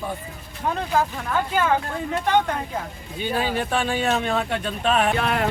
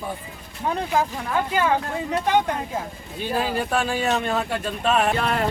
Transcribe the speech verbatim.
मानव पासवान, आप क्या कोई नेता होता है क्या? जी नहीं, नेता नहीं है, हम यहाँ का जनता है। क्या है